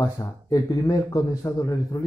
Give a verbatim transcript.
Pasa el primer condensador electrolítico